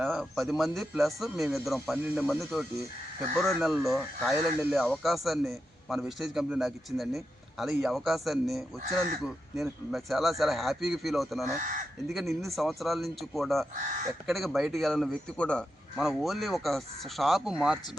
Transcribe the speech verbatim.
పది మంది ప్లస్ మేమిద్దరం పన్నెండు మందితోటి ఫిబ్రవరి నెలలో థాయిలాండ్ వెళ్ళే అవకాశాన్ని మన వెస్టేజ్ కంపెనీ నాకు ఇచ్చిందండి. అలా ఈ అవకాశాన్ని వచ్చినందుకు నేను చాలా చాలా హ్యాపీగా ఫీల్ అవుతున్నాను. ఎందుకంటే ఇన్ని సంవత్సరాల నుంచి కూడా ఎక్కడికి బయటికి వెళ్ళిన వ్యక్తి కూడా మన ఓన్లీ ఒక షాపు మార్చడం